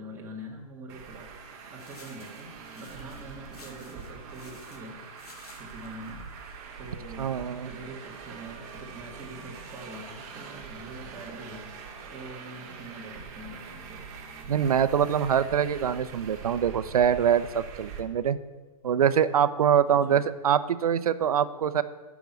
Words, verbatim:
वाले गाने हैं ना वो मेरे थोड़ा अच्छा तो नहीं लगता, बट हाँ मैंने तो करते हुए देखी है कुछ गाने तो हाँ बहुत अच्छा है, कुछ मैसेज भी अच्छा हुआ है तो वो शायद भी है तो मैं देखता हूँ। नहीं मैं तो मतलब हर तरह के गाने सुन लेता हूँ, देखो सैड वैड सब चलते हैं मेरे। और जैसे आपको मैं बताऊँ, जैसे आपकी चॉइस है तो आपको